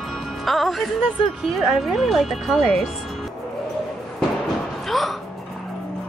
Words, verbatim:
Oh, isn't that so cute? I really like the colors.